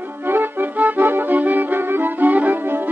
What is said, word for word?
(no speech)